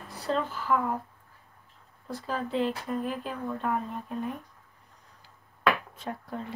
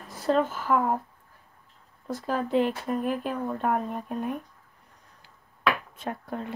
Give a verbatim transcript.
सिर्फ हाफ, उसके बाद देख लेंगे कि वो डालनी है कि नहीं, चेक कर लेंगे।